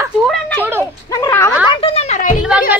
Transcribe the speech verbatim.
చూడండి చూడు నన్ను రావద్దంటుందన్న రైడింగ్